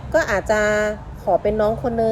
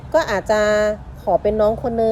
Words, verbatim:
ก็อาจจะขอเป็นน้องคนนึง